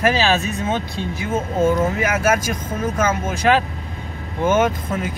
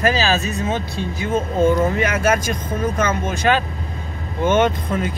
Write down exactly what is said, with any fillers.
تن عزیز ما تینجی و آرامی اگرچه خنک هم باشد باید خنک